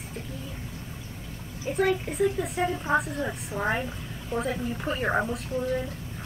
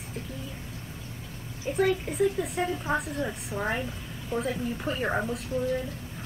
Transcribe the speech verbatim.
sticky. It's like it's like the second process of like slime, or it's like when you put your elbow spoon in.